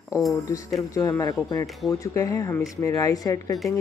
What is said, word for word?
और दूसरी तरफ जो है हमारा कोकोनट हो चुका है, हम इसमें राइस ऐड कर देंगे।